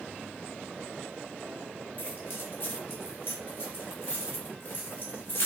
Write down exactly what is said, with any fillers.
(no speech)